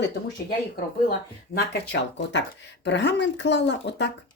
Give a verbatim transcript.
тому що я їх робила на качалку. Отак, пергамент клала, отак.